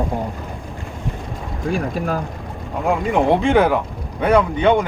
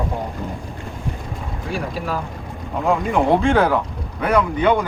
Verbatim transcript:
그게 낫겠나? 아마 니는 오비를 해라. 왜냐면 니하고